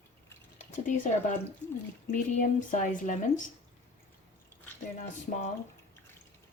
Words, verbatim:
So these are about medium-sized lemons. They're not small.